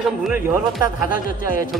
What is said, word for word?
그래서 문을 열었다 닫아줬잖아요.